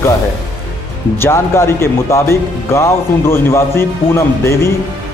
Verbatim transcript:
का है। जानकारी के मुताबिक गांव सुंदरोज निवासी पूनम देवी